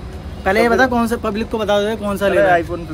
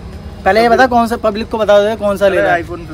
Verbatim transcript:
पहले ये बता कौन सा, पब्लिक को बता दो कौन सा ले रहा है आईफोन